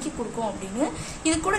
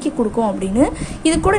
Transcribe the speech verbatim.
கொடுக்கும் அப்படின்னு. இது கூட